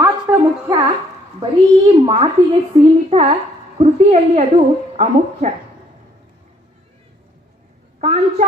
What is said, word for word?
ಮಾತು ಮುಖ್ಯ, ಬರೀ ಮಾತಿಗೆ ಸೀಮಿತ, ಕೃತಿಯಲ್ಲಿ ಅದು ಅಮುಖ್ಯ. ಕಾಂಚ